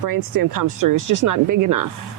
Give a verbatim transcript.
brainstem comes through. It's just not big enough.